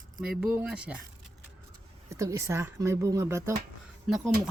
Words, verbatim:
May bunga siya. Itong isa, may bunga ba to? Naku, mukha